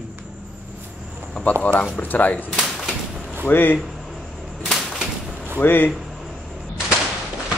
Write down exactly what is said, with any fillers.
Tempat orang bercerai di sini. Wih. Wih.